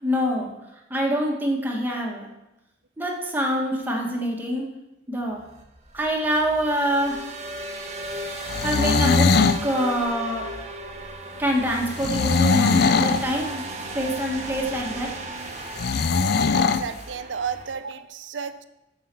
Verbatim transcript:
No, I don't think I have. That sounds fascinating, though. I love uh, having a book uh, can transport you to another time, space and place like that. Exactly, and the author did such